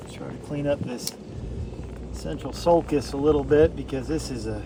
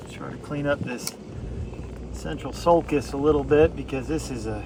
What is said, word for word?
Let's try to clean up this central sulcus a little bit because this is a